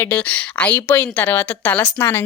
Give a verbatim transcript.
అయిపోయిన తర్వాత తలస్నానం